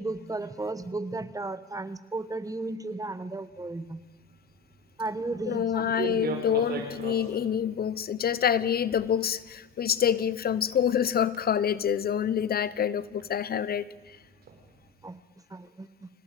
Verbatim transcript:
book or the first book that uh, transported you into the another world? Have you read No, something? I don't read any books. Just I read the books which they give from schools or colleges. Only that kind of books I have read. Oh, fine.